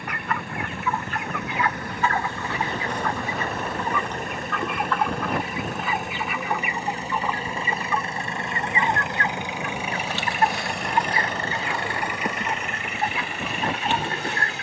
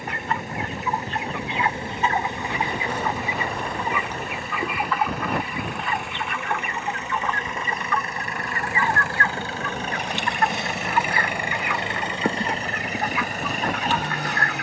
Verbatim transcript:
(no speech)